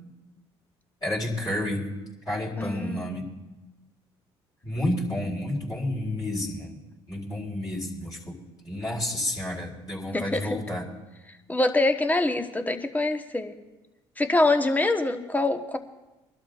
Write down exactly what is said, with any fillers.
Era de curry. Calepano o Ah, nome. Muito bom, muito bom mesmo. Muito bom mesmo. Tipo, nossa senhora, deu vontade de voltar. botei aqui na lista, tem que conhecer. Fica onde mesmo? Qual, qual?